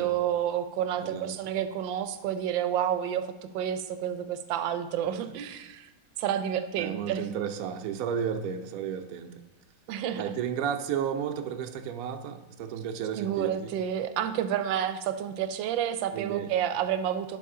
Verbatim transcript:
o con altre Eh, persone che conosco e dire wow, io ho fatto questo, questo, quest'altro. Sarà È molto divertente. interessante, sì, sarà divertente, sarà divertente. Dai, ti ringrazio molto per questa chiamata, è stato un piacere sentirti. Figurati, anche per me è stato un piacere, sapevo che Quindi avremmo avuto